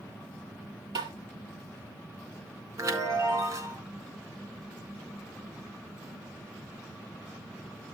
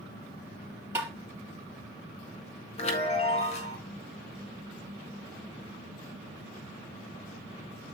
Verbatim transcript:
(no speech)